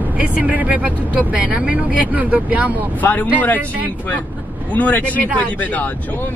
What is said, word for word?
e sembrerebbe va tutto bene, a meno che non dobbiamo fare un'ora e cinque un'ora e cinque di pedaggio.